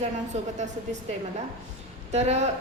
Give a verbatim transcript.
जणांसोबत असं दिसतंय मला. तर